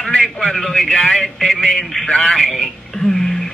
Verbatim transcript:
Cuando oiga este mensaje,